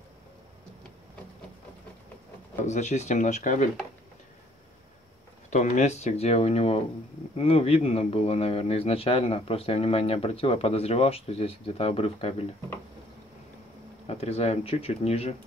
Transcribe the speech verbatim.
Зачистим наш кабель в том месте, где у него, ну, видно было, наверное, изначально. Просто я внимания не обратил, а подозревал, что здесь где-то обрыв кабеля. Отрезаем чуть-чуть ниже.